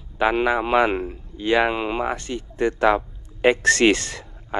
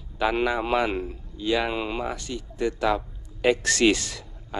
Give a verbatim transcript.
tanaman yang masih tetap eksis